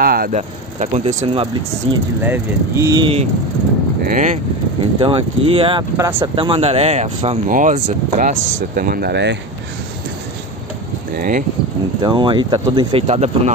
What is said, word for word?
Tá acontecendo uma blitzzinha de leve ali, né? Então aqui é a Praça Tamandaré, a famosa Praça Tamandaré, né? Então aí tá toda enfeitada pro Natal.